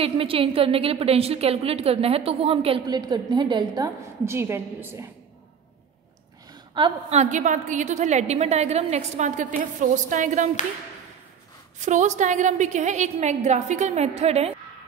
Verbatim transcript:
State में change करने के लिए पोटेंशियल कैलकुलेट करना है तो वो हम कैलकुलेट करते हैं डेल्टा जी वैल्यू से। अब आगे बात ये तो था लैटिमर डायग्राम, नेक्स्ट बात करते हैं फ्रोस्ट डायग्राम की। फ्रोस्ट डायग्राम भी क्या है, एक ग्राफिकल मेथड है